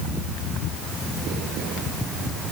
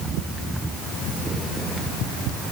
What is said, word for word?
(no speech)